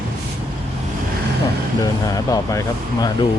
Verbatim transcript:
เดินหาต่อไปครับมาดู